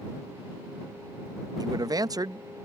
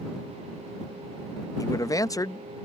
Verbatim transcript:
He would have answered,